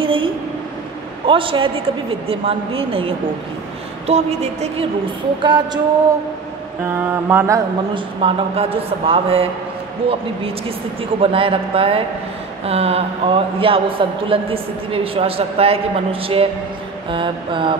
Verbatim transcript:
रही और शायद ये कभी विद्यमान भी नहीं होगी। तो हम ये देखते हैं कि रूसों का जो मानव मनुष्य मानव का जो स्वभाव है वो अपनी बीच की स्थिति को बनाए रखता है आ, और या वो संतुलन की स्थिति में विश्वास रखता है कि मनुष्य